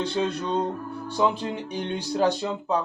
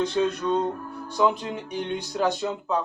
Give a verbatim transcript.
Ce jour sont une illustration par